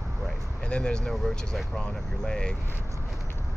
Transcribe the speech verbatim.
Right. And then there's no roaches like crawling up your leg.